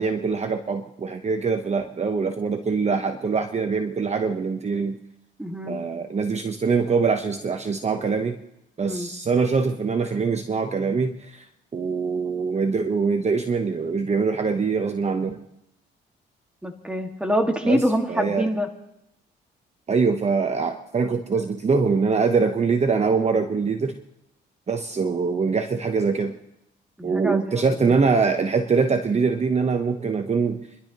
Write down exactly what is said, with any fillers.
يعمل كل حاجه بحب، واحنا كده كده في الأ- في الاول والاخر برضه كل حد كل واحد فينا بيعمل كل حاجه بفولنتيرنج. مهم. الناس دي مش مستنيه مقابل عشان يست... عشان يسمعوا كلامي، مم. بس انا شاطر في ان انا اخليهم يسمعوا كلامي وما يتضايق- وما يتضايقوش مني، مش بيعملوا الحاجه دي غصب عنهم. اوكي، فاللي هو بتليد بس وهم حابين فهي ده. ايوه ف... فانا كنت بثبت لهم ان انا قادر اكون ليدر، انا اول مره اكون ليدر بس و... ونجحت في حاجه زي كده. دي حاجة عظيمة واكتشفت ان جدا. انا الحته اللي بتاعت الليدر دي ان انا ممكن اكون